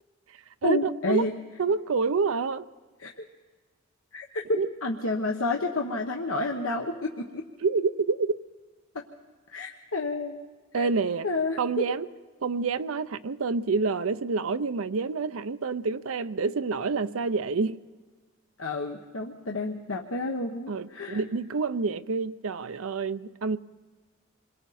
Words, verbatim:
Ê, sao, sao mắc Ê, sao mắc cười quá à. anh chơi ma sói chắc không ai thắng nổi anh đâu. Ê nè, không dám không dám nói thẳng tên chị L để xin lỗi, nhưng mà dám nói thẳng tên Tiểu Tam để xin lỗi là sao vậy? Ừ, đúng, tôi đang đọc cái đó luôn. Ờ, đi, đi cứu âm nhạc đi, trời ơi, âm